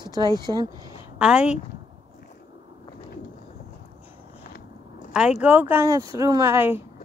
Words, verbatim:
situation. I I go kind of through my